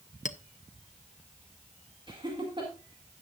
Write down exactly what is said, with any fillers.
(no speech)